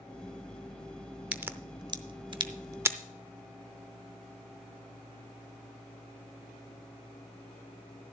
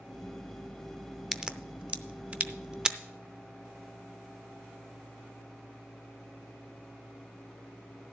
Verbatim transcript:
(no speech)